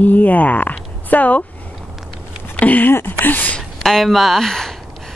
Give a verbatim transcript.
Yeah, so I'm uh